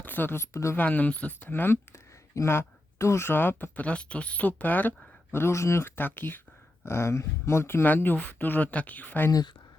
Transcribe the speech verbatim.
bardzo rozbudowanym systemem i ma dużo po prostu super różnych takich e, multimediów, dużo takich fajnych